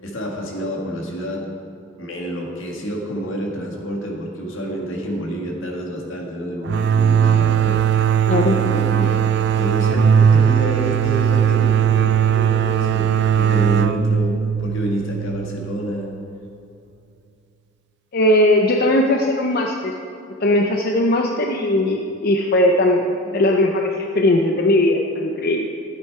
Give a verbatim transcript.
Estaba fascinado por la ciudad, me enloqueció cómo era el transporte, porque usualmente ahí en Bolivia tardas bastante, ¿no? En el momento que llegas a la playa, Claro. tardas bastante. Entonces decía, no, qué genial esto, o sea, qué rico, qué rico, qué rico esto, ¿por qué no entro? ¿Por qué viniste acá a Barcelona? Eh, yo también fui a hacer un máster. Yo también fui a hacer un máster y, y fue también de las mejores experiencias de mi vida. Fue increíble.